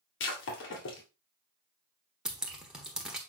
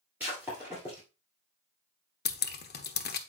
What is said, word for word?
(no speech)